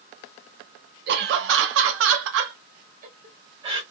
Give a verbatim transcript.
(no speech)